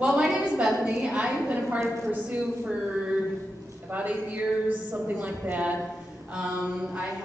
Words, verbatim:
Well, my name is Bethany. I've been a part of Pursue for about eight years, something like that. Um, I